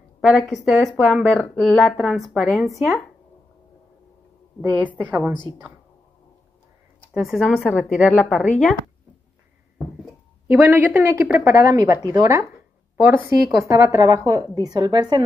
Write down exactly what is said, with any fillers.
para que ustedes puedan ver la transparencia de este jaboncito. Entonces vamos a retirar la parrilla. Y bueno, yo tenía aquí preparada mi batidora por si costaba trabajo disolverse.